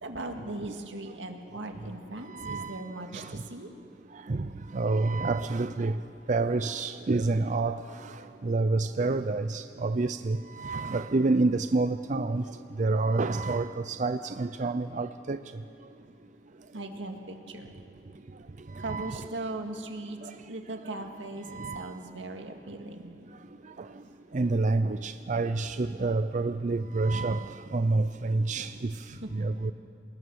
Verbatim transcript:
About the history and art in France, is there much to see? Oh, absolutely. Paris is an art lover's paradise, obviously. But even in the smaller towns, there are historical sites and charming architecture. I can picture it. Cobblestone streets, little cafes, it sounds very appealing. And the language, I should uh, probably brush up on my French if we are good.